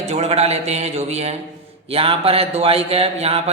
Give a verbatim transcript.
जोड़ घटा लेते हैं जो भी है। यहाँ पर है दो आई कैप, यहाँ पर